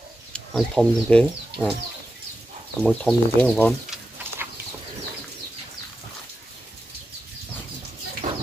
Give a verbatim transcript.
Anh thom như thế à, cảm ơn thom như thế không con.